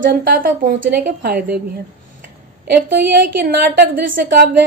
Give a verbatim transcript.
जनता तक पहुंचने के फायदे भी हैं। एक तो ये है कि नाटक, दृश्य काव्य